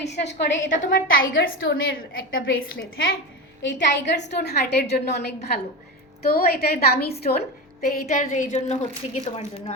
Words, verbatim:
বিশ্বাস করে এটা তোমার টাইগার স্টোনের একটা ব্রেসলেট। হ্যাঁ, এই টাইগার স্টোন হার্টের জন্য অনেক ভালো, তো এটা দামি স্টোন, তো এটার এই জন্য হচ্ছে কি তোমার জন্য